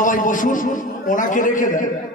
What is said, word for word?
সবাই বসুন, ওনাকে রেখে দেন।